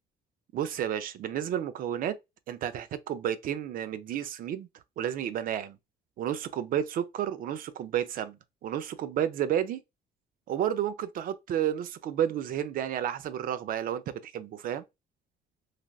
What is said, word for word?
بُص يا باشا، بالنسبة للمكونات أنت هتحتاج كوبايتين من الدقيق السميد ولازم يبقى ناعم، ونُص كوباية سكر، ونُص كوباية سمنة، ونُص كوباية زبادي، وبرضه ممكن تحط نُص كوباية جوز هند يعني على حسب الرغبة يعني لو أنت بتحبه فاهم؟